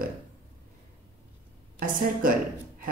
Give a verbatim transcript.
A circle